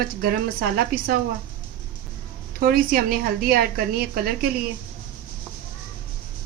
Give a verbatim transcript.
गरम मसाला पिसा हुआ, थोड़ी सी हमने हल्दी ऐड करनी है कलर के लिए।